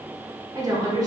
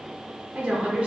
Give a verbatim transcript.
I don't understand.